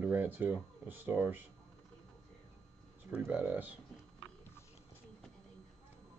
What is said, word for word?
Durant too, those stars. It's pretty badass.